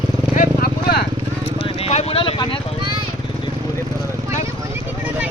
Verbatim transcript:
Eh, apa? Pak Ibu dah lepas